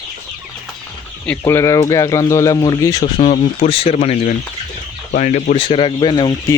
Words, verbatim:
এই কলেরা রোগে আক্রান্ত হলে মুরগি সবসময় পরিষ্কার পানি দেবেন, পানিটা পরিষ্কার রাখবেন এবং